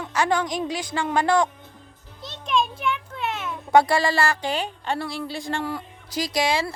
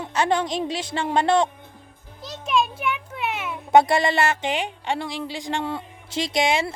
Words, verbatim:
Ano ang English ng manok? Chicken, syempre. Pagkalalaki, anong English ng chicken?